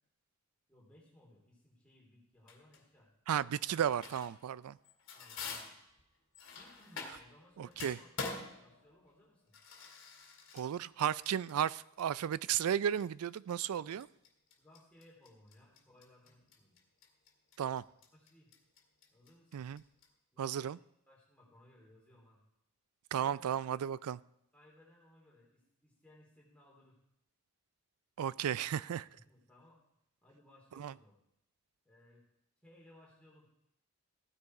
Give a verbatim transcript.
Ha, bitki de var, tamam, pardon. Okey. Olur. Harf kim? Harf alfabetik sıraya göre mi gidiyorduk? Nasıl oluyor? Rastgele yapalım ama ya. Kolaylardan gitmeyelim. Tamam. Başlayayım. Hazır mısın? Hı hı. Hazırım. Başlayayım bak, ona göre yazıyorum ha. Tamam tamam, hadi bakalım. Kaybeden ona göre. İsteyen istediğini aldırır. Okey. Tamam. Hadi başlayalım. Tamam. Ee, K ile başlayalım.